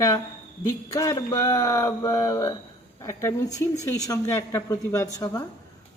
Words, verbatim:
একটা ধিক্কার বা একটা মিছিল, সেই সঙ্গে একটা প্রতিবাদ সভা